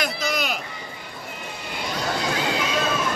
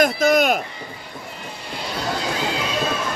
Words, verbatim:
Alerta!